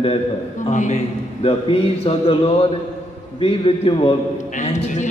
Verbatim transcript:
Amen. The peace of the Lord be with you all. And